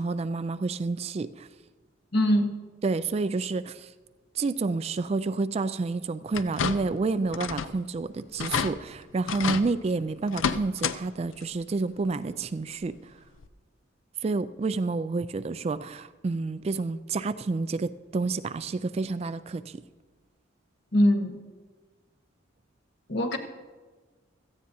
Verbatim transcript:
然后的妈妈会生气。嗯，对，所以就是这种时候就会造成一种困扰，因为我也没有办法控制我的激素，然后呢那边也没办法控制他的就是这种不满的情绪。所以为什么我会觉得说嗯，这种家庭这个东西吧是一个非常大的课题。嗯，我感